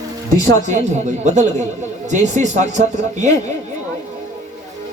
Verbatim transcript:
दिशा change हो गई, बदल गई, जैसे साक्षात्कार किए